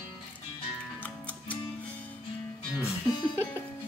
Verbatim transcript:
Hmm.